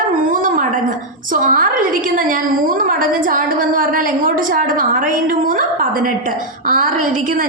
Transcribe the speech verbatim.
മൂന്ന് മടങ്ങ്. സോ ആറിലിരിക്കുന്ന ഞാൻ മൂന്ന് മടങ്ങ് ചാടുമെന്ന് പറഞ്ഞാൽ എങ്ങോട്ട് ചാടും? ആറ് ഇൻറ്റു മൂന്ന് പതിനെട്ട്. ആറിലിരിക്കുന്ന